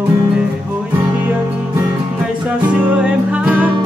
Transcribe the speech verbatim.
Không hề hối tiếc ngày xa xưa em hát